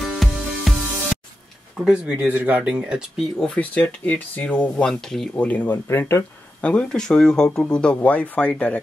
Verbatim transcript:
Today's video is regarding H P OfficeJet eight zero one three all-in-one printer. I'm going to show you how to do the Wi-Fi direct